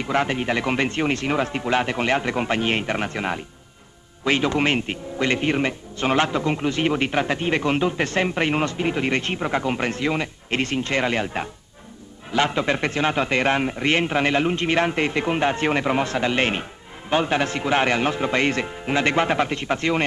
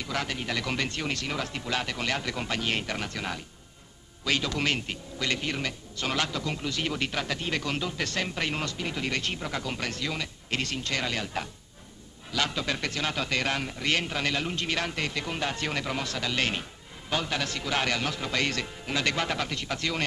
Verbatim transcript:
Assicurategli dalle convenzioni sinora stipulate con le altre compagnie internazionali. Quei documenti, quelle firme, sono l'atto conclusivo di trattative condotte sempre in uno spirito di reciproca comprensione e di sincera lealtà. L'atto perfezionato a Teheran rientra nella lungimirante e feconda azione promossa dall'E N I, volta ad assicurare al nostro Paese un'adeguata partecipazione